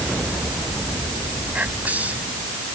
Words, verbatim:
X